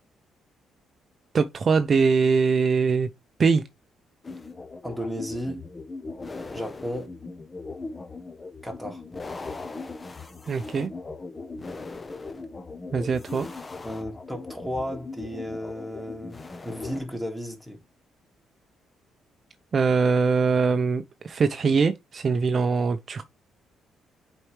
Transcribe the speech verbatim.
Top trois des pays. Indonésie, Japon, Qatar. Ok. Vas-y, à toi. Euh, top trois des euh, villes que tu as visitées. Euh, Fethiye, c'est une ville en Turquie.